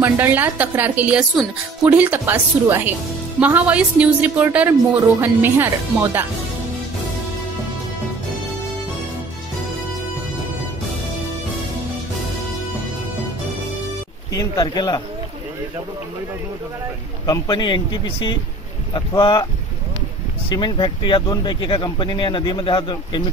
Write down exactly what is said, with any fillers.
मंडळला तक्रार केली असून पुढील तपास सुरू आहे. Mahavoice news reporter Rohan Mehar, Mauda. तीन तारखेला कंपनी एनटीपीसी अथवा सिमेंट फॅक्टरी या दोनपैकी एका कंपनीने या नदीमध्ये हा केमिकल